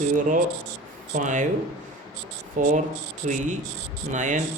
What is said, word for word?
zero five four three nine